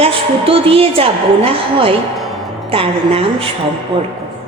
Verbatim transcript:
সুতো দিয়ে যা বোনা হয় তার নাম সম্পর্ক।